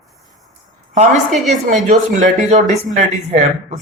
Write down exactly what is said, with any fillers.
हम इसके केस में जो सिमिलरिटीज और डिसिमिलरिटीज है